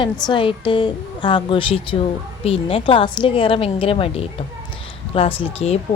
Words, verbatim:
ഫ്രണ്ട്സുമായിട്ട് ആഘോഷിച്ചു. പിന്നെ ക്ലാസ്സിൽ കയറാൻ ഭയങ്കര മടി കേട്ടോ, ക്ലാസ്സിലേക്ക് പോ